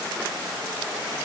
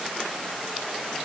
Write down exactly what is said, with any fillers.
(no speech)